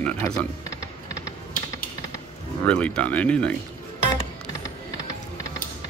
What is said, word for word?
and it hasn't really done anything.